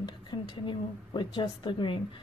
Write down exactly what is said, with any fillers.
Continue with just the green.